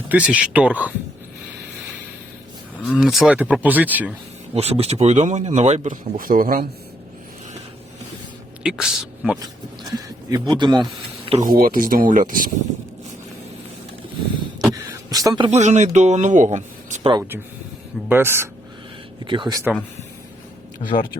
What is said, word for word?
тисяч торг. Надсилайте пропозиції в особисті повідомлення на Viber або в Telegram. X-мод. І будемо торгуватись, домовлятись. Стан приближений до нового, справді. Без якихось там жартів.